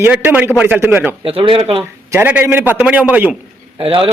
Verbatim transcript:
എട്ട് മണിക്ക് പണി സ്ഥലത്ത് വരണം. എത്ര മണി ഇറക്കണം? ചില ടൈമിൽ പത്ത് മണിയാകുമ്പോൾ കഴിയും.